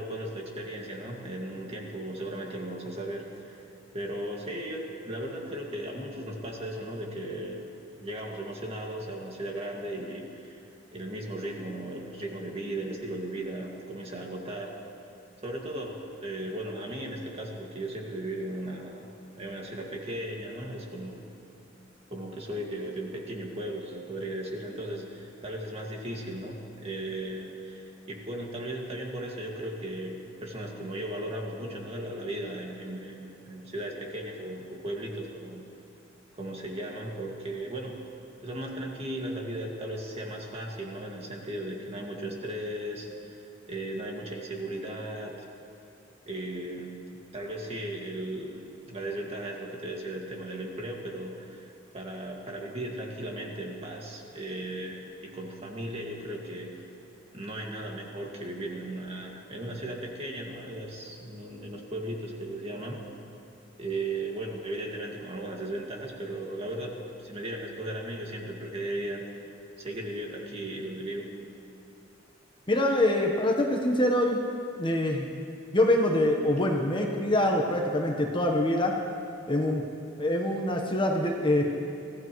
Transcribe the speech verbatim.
toda esta experiencia, ¿no? En un tiempo seguramente lo vamos a saber. Pero sí, la verdad creo que a muchos nos pasa eso, ¿no? De que llegamos emocionados a una ciudad grande y, y el mismo ritmo, el ritmo de vida, el estilo de vida comienza a agotar. Sobre todo, eh, bueno, a mí en este caso, porque yo siempre he vivido en una, en una ciudad pequeña, ¿no? Es como, como que soy de, de un pequeño pueblo, se podría decir, entonces tal vez es más difícil, ¿no? Eh, y bueno, tal vez también por eso yo creo que personas como yo valoramos mucho, ¿no? la, la vida en, en, en ciudades pequeñas o, o pueblitos, como, como se llaman, porque bueno, son más tranquilas, la vida tal vez sea más fácil, ¿no? En el sentido de que no hay mucho estrés, eh, no hay mucha inseguridad, eh, tal vez sí el, la desventaja es lo que te decía del tema del empleo, pero para, para vivir tranquilamente en paz eh, y con tu familia, yo creo que no hay nada mejor que vivir en una, en una ciudad pequeña, ¿no? En, las, en los pueblitos que les llaman. Eh, bueno, evidentemente con algunas desventajas, pero la verdad, si me dieran a escoger a mí, yo siempre preferiría seguir viviendo aquí donde vivo. Mira, eh, para serte sincero, eh, yo vengo de, o bueno, me he criado prácticamente toda mi vida en, un, en una ciudad de, eh,